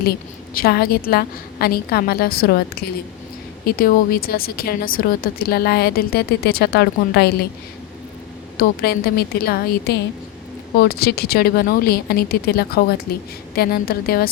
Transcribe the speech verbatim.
चहा घेतला आणि कामाला सुरुवात केली. इथे ओवीचं असं खेळणं सुरू होतं. तिला लाया दिल त्या ते त्याच्यात अडकून राहिले. तोपर्यंत मी तिला इथे ओट्सची खिचडी बनवली आणि ती तिला खाऊ घातली. त्यानंतर देवा